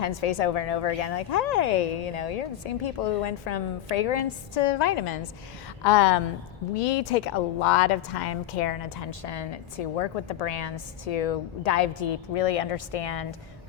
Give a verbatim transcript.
Ken's face over and over again, like, hey, you know, you're the same people who went from fragrance to vitamins. Um, we take a lot of time, care, and attention to work with the brands to dive deep, really understand